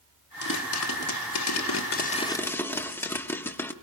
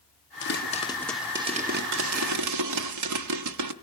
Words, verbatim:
(no speech)